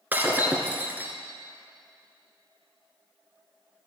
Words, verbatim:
(no speech)